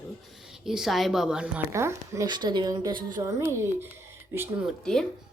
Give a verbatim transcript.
ఇది సాయిబాబా అనమాట. నెక్స్ట్ అది వెంకటేశ్వర స్వామి, విష్ణుమూర్తి.